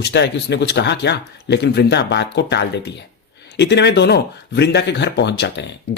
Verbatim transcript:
पूछता है कि उसने कुछ कहा क्या, लेकिन वृंदा बात को टाल देती है। इतने में दोनों वृंदा के घर पहुंच जाते हैं।